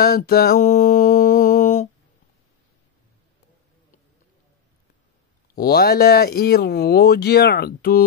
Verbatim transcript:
ولئن رجعت